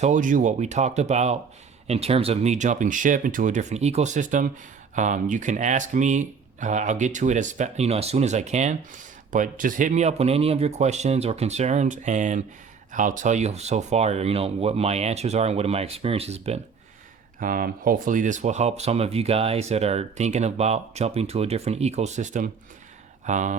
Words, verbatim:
told you, what we talked about in terms of me jumping ship into a different ecosystem. Um, you can ask me. Uh, I'll get to it as you know as soon as I can. But just hit me up with any of your questions or concerns, and I'll tell you so far, you know, what my answers are and what my experience has been. Um, hopefully this will help some of you guys that are thinking about jumping to a different ecosystem. Um,